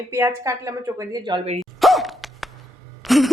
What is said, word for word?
পেঁয়াজ কাটলে আমার চোখে দিয়ে জল বেরিয়ে